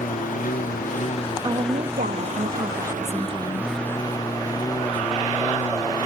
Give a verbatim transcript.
Aumenta a capacidade central.